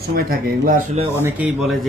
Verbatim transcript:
সময় থাকে এগুলো আসলে অনেকেই বলে যে